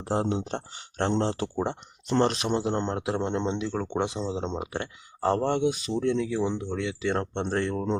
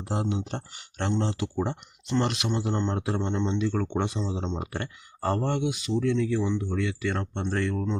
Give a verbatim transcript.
ಅದಾದ ನಂತರ ರಂಗನಾಥ್ ಕೂಡ ಸುಮಾರು ಸಮಾಧಾನ ಮಾಡ್ತಾರೆ, ಮನೆ ಮಂದಿಗಳು ಕೂಡ ಸಮಾಧಾನ ಮಾಡ್ತಾರೆ. ಆವಾಗ ಸೂರ್ಯನಿಗೆ ಒಂದು ಹೊಳೆಯುತ್ತೆ, ಏನಪ್ಪ ಅಂದರೆ ಇವನು